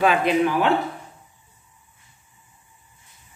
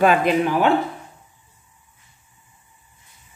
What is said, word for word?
Guardian Mouth.